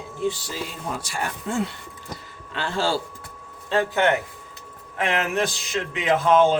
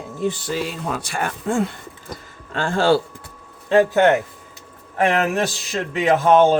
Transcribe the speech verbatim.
And you see what's happening, I hope. Okay, and this should be a hollow